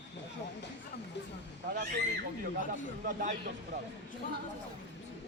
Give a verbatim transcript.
Cada sono il motivo, cada sono da dai do sprawy.